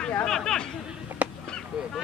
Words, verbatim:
对。